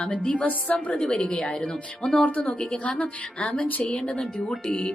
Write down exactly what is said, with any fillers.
അവൻ ദിവസം പ്രതി വരികയായിരുന്നു. ഒന്ന് ഓർത്ത് നോക്കിക്കേ. കാരണം അവൻ ചെയ്യേണ്ടുന്ന ഡ്യൂട്ടി